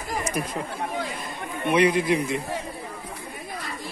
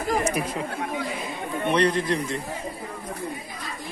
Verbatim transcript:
Mo yung didim di.